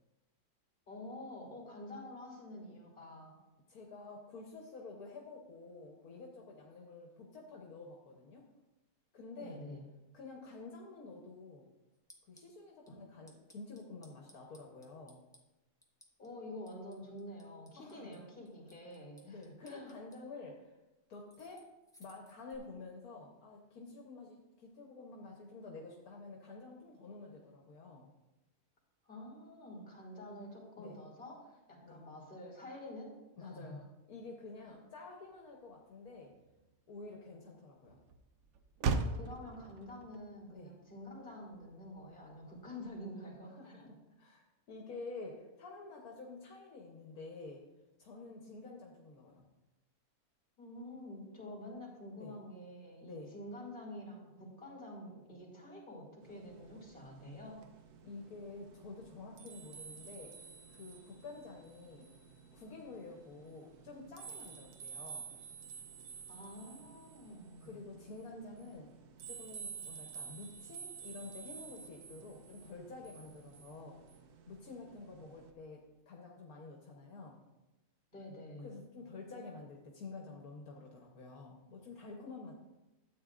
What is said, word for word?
어, 어, 간장으로 하시는 이유가, 제가 굴소스로도 해보고 뭐 이것저것 양념을 복잡하게 넣어봤거든요. 근데 네네. 그냥 간장만 넣어도 그 시중에서 파는 간, 김치볶음밥 맛이 나더라고요. 어, 이거 완전 좋네요. 킥이네요, 킥, 이게. 네, 그냥 간장을 넣되 마- 간을 보면서 아 김치볶음 맛이 김치볶음밥 맛을 좀 더 내고 싶다 하면은 간장을 좀 더 넣으면 되더라고요. 아, 간장을 조금 네, 넣어서 약간 네, 맛을 살리는? 맞아요. 이게 그냥 짜기만 할 것 같은데 오히려 괜찮더라고요. 그러면 간장은 그냥 네. 진간장 넣는 거예요? 아니면 국간장인가요? 이게 사람마다 조금 차이는 있는데 저는 진간장 조금 넣어요. 음, 저 맨날 궁금한 네, 게 이 네. 진간장이랑 국간장 이게 차이가 어떻게 되는지 혹시 아세요? 이게 저도 정확히는 모르는데 그 국간장이 국에 넣으려고 좀 짜게 만들었대요. 아, 그리고 진간장은 조금 뭐랄까 무침 이런 데 해먹을 수 있도록 좀 덜 짜게 만들어서 무침 같은 거 먹을 때 간장 좀 많이 넣잖아요. 네네. 그래서 좀 덜 짜게 만들 때 진간장을 넣는다 그러더라고요. 뭐 좀 달콤한 맛